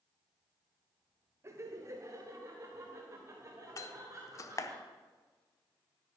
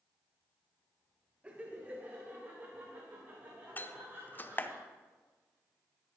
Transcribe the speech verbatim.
(no speech)